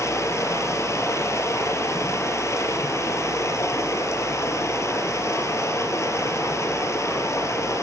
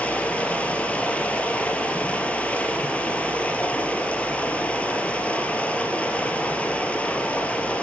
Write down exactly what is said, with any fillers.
(no speech)